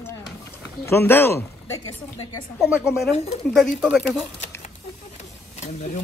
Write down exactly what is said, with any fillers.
¿Son dedos? De queso, de queso. ¿O me comeré un dedito de queso?